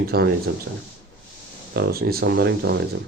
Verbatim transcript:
İmtihan edeceğim səni. Daha doğrusu insanlara imtihan edeceğim.